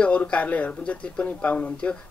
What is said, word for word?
अरू कार्यालयहरू पनि जति पनि पाउनुहुन्थ्यो